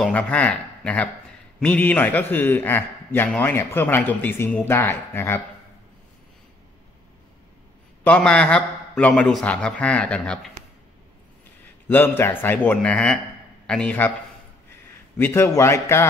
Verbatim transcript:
สองทับห้านะครับมีดีหน่อยก็คืออ่ะอย่างน้อยเนี่ยเพิ่มพลังโจมตีซิงมูฟได้นะครับต่อมาครับเรามาดูสามทับห้ากันครับเริ่มจากสายบนนะฮะอันนี้ครับวิเทอร์ไวท์เก้า